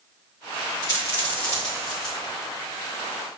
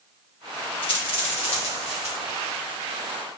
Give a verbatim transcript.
(no speech)